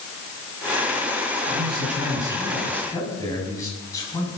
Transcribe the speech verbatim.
Use the transmitter. Cut varies twenty